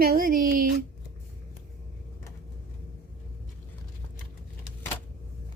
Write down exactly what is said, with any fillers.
Melody.